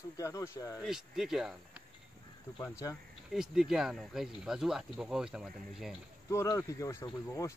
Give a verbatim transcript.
Sugarnosha. Ish dikiano. Tu pancha? Ish dikiano, kaji. Bazu ati bogosta mate mujen. Tu orar ki gosta koi bogosta.